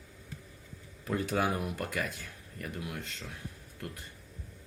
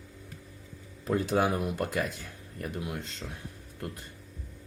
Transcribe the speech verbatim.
поліетиленовому пакеті. Я думаю, що тут